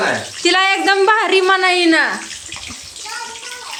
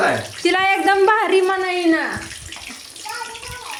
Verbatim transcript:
तिला एकदम भारी म्हणाई ना.